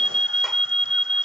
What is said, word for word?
(no speech)